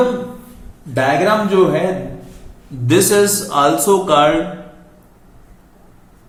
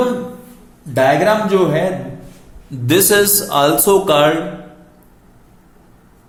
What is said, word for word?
diagram जो है, this is also called